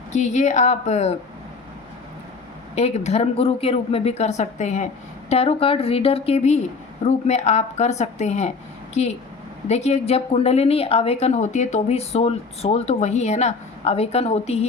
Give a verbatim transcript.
कि ये आप एक धर्मगुरु के रूप में भी कर सकते हैं, टैरो कार्ड रीडर के भी रूप में आप कर सकते हैं। कि देखिए जब कुंडलिनी अवेकन होती है तो भी सोल सोल तो वही है ना, अवेकन होती ही